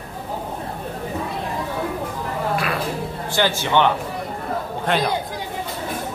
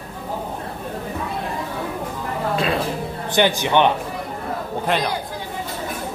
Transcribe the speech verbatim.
现在几号了？我看一下。